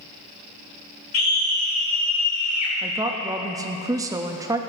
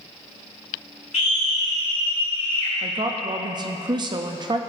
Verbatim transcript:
I got Robinson Crusoe and tried